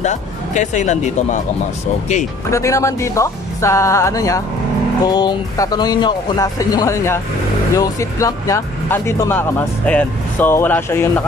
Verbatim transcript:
kaysa yung nandito mga kamash. Okay. Pagdating naman dito sa ano niya, kung tatanungin nyo kung nasan yung ano niya, yung seat clamp niya, andito mga kamash. Ayan. So wala siya yung naka